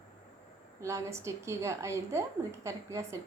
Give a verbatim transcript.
ఇలాగ స్టిక్కీగా అయితే మనకి కరెక్ట్గా సెట్